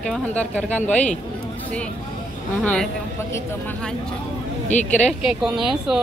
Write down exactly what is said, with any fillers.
¿Qué vas a andar cargando ahí? Sí. Ajá. Es un poquito más ancho. ¿Y crees que con eso